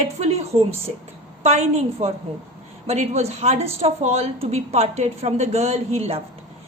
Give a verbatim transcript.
dreadfully homesick, pining for home. But it was hardest of all to be parted from the girl he loved.